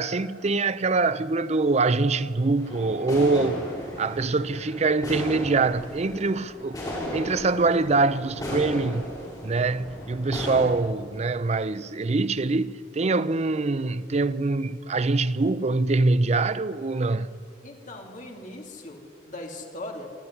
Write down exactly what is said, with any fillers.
Sempre tem aquela figura do agente duplo ou a pessoa que fica intermediária entre, o, entre essa dualidade do streaming, né, e o pessoal, né, mais elite ali. Tem algum, tem algum agente duplo ou intermediário ou não? Então, no início da história,